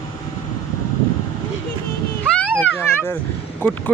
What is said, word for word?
আমাদের কুটকুট